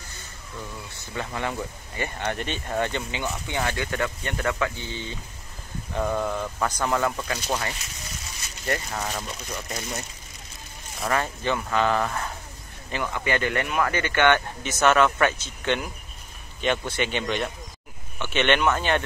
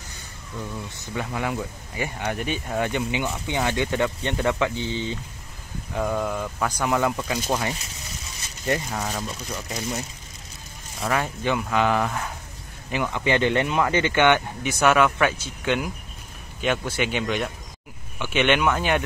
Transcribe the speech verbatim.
uh, sebelah malam kot. Okay, uh, jadi uh, jom tengok apa yang ada terdap yang terdapat di uh, pasar malam Pekan Kuah ni. Okay, uh, rambut aku pakai helmet ni. Alright, jom uh, tengok apa yang ada. Landmark dia dekat Disara Fried Chicken. Okay, aku share kamera sekejap. Okay, landmarknya ada